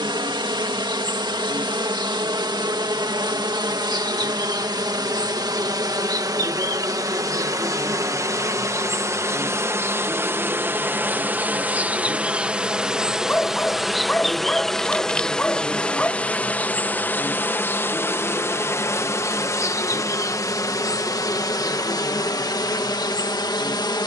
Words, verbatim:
(no speech)